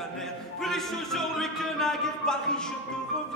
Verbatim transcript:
Plus riche aujourd'hui que naguère, Paris, je te reviens.